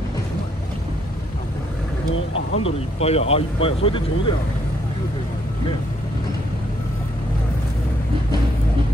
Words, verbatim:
もうあハンドルいっぱいやあいっぱいやそれで上手やんね